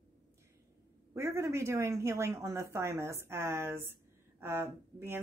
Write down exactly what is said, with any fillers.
We are going to be doing healing on the thymus as uh, being